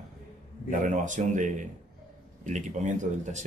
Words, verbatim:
la renovación del equipamiento del taller.